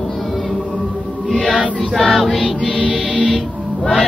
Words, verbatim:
kiasi cha wingi wa